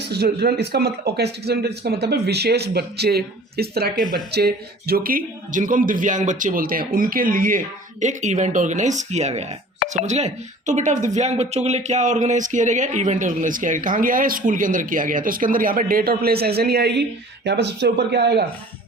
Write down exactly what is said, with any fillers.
Children, इसका मतलब autistic children इसका मतलब है विशेष बच्चे, इस तरह के बच्चे जो कि जिनको हम दिव्यांग बच्चे बोलते हैं, उनके लिए एक इवेंट ऑर्गेनाइज किया गया है। समझ गए? तो बेटा दिव्यांग बच्चों के लिए क्या ऑर्गेनाइज किया गया? इवेंट ऑर्गेनाइज किया गया। कहाँ गया है? स्कूल के अंदर किया गया। तो इसके अंदर यहाँ पे डेट और प्लेस ऐसे नहीं आएगी, यहाँ पे सबसे ऊपर क्या आएगा?